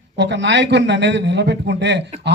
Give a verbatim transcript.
ఒక నాయకుడిని అనేది నిలబెట్టుకుంటే